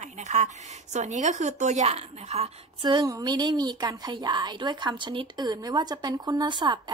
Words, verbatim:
นะคะส่วนนี้ก็คือตัวอย่างนะคะซึ่งไม่ได้มีการขยายด้วยคำชนิดอื่นไม่ว่าจะเป็นคุณศัพท์